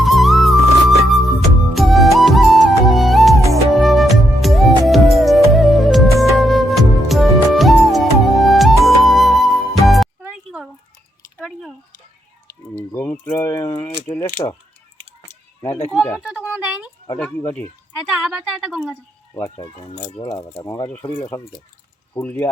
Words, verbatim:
গোমূত্র চলে এসছো না? এটা কি? গোমূত্র তো কোনো দেয়নি। ওটা কি বাটি? এটা আবাটা, এটা গঙ্গা জল। ও আচ্ছা, গঙ্গা জল আবাটা। গঙ্গা জল শরীরে সবই তো ফুল দিয়ে